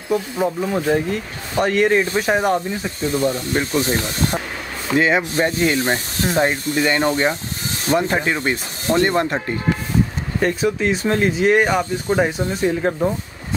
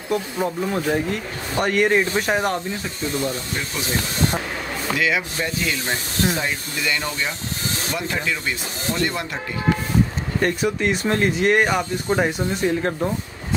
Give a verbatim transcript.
को प्रॉब्लम हो जाएगी और ये रेट पे शायद आ भी नहीं सकते दोबारा। बिल्कुल सही बात है। ये है वेज हील में साइड डिजाइन हो गया, one thirty rupees only one thirty. एक सौ तीस में लीजिए आप, इसको ढाई सौ में सेल कर दो।